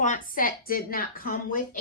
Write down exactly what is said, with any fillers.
font set did not come with